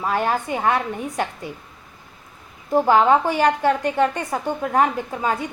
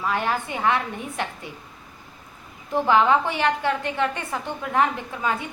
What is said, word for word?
माया से हार नहीं सकते। तो बाबा को याद करते करते सतो प्रधान विक्रमाजीत